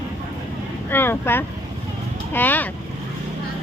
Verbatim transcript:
อ้าวไปแพ้